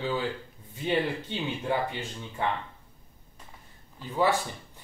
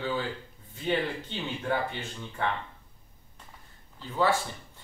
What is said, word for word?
były wielkimi drapieżnikami. I właśnie